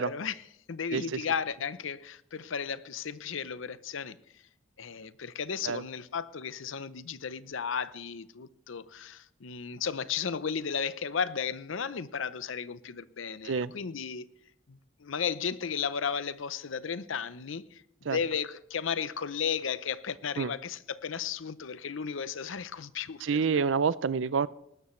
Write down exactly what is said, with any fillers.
Devi Sì, sì, sì. litigare anche per fare la più semplice delle operazioni, ehm, perché adesso con il fatto che si sono digitalizzati tutto, mhmm, insomma ci sono quelli della vecchia guardia che non hanno imparato a usare i computer bene e Sì. quindi magari gente che lavorava alle poste da trenta anni Certo. deve chiamare il collega che appena Mh. arriva che è stato appena assunto perché è l'unico che sa usare il Sì, computer. una volta mi ricor